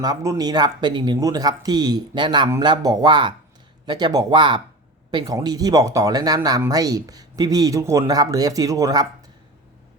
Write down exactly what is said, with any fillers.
นับรุ่นนี้นะครับเป็นอีกหนึ่งรุ่นนะครับที่แนะนำและบอกว่าและจะบอกว่าเป็นของดีที่บอกต่อและแนะนำให้พี่ๆทุกคนนะครับหรือ เอฟ ซี ทุกคนนะครับ